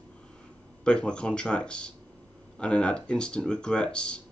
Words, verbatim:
both my contracts, and then add instant regrets